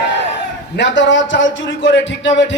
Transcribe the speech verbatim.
নেতারা চাল চুরি করে, ঠিক না বেঠিক?